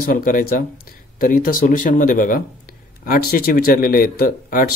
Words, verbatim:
Solve करायचा. तर इथं सोल्युशन मध्ये बघा आठशे चे विचारलेले आहेत. तर आठशे